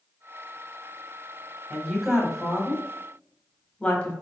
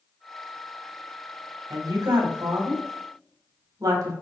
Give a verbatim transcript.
And you got a father? Like a